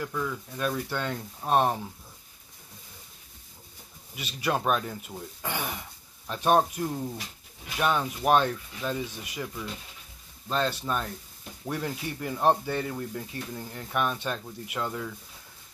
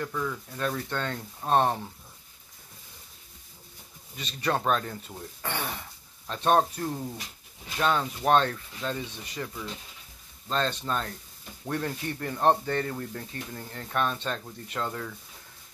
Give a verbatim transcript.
zipper and everything. Um, just jump right into it. I talked to John's wife, that is the shipper, last night. We've been keeping updated. We've been keeping in contact with each other.